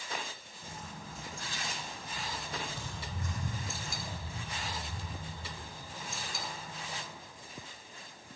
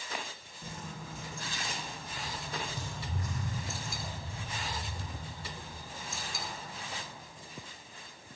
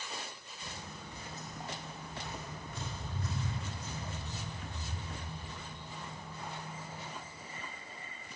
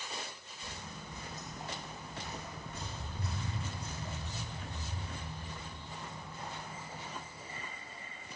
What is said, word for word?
(no speech)